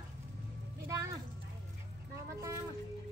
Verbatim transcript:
Đi đang à. Nào mà tao